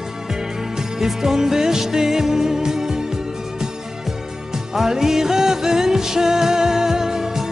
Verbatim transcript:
ist unbestimmt. All ihre Wünsche